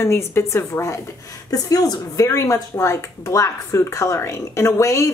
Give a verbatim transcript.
and these bits of red. This feels very much like black food coloring in a way